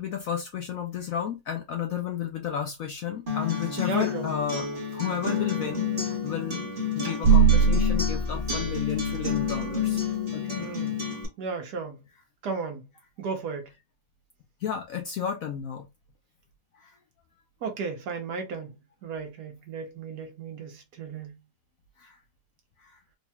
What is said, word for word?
be the first question of this round, and another one will be the last question. And whichever, Yeah, bro. uh, whoever will win, will give a compensation gift of one million trillion dollars. Okay. Mm, yeah, sure. Come on, go for it. Yeah, it's your turn now. Okay, fine, my turn. Right, right. Let me let me just tell it.